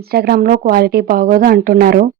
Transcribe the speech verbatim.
Instagram లో quality బాగోదు అంటున్నారు.